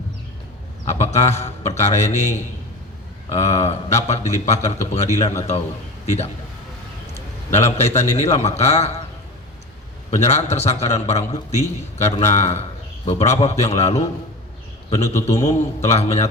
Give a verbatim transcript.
Apakah perkara ini uh, dapat dilimpahkan ke pengadilan atau tidak? Dalam kaitan inilah maka penyerahan tersangka dan barang bukti, karena beberapa waktu yang lalu penuntut umum telah menyatakan